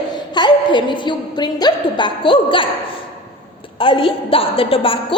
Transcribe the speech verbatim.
help him if you bring the tobacco guy. Ali, the, the tobacco